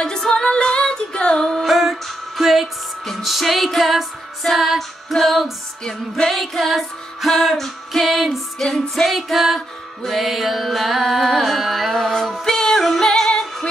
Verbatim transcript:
I just wanna let you go. Earthquakes can shake us, cyclones can break us, hurricanes can take away our love.